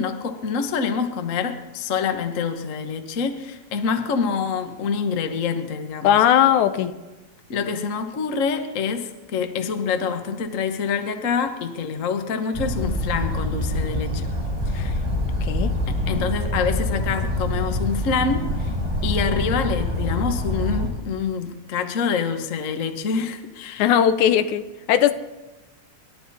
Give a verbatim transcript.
No, co- no solemos comer solamente dulce de leche, es más como un ingrediente, digamos. Ah, ok. Lo que se me ocurre es que es un plato bastante tradicional de acá y que les va a gustar mucho, es un flan con dulce de leche. Ok. Entonces a veces acá comemos un flan y arriba le tiramos un, un cacho de dulce de leche. Ah, ok, ok. Ah, entonces,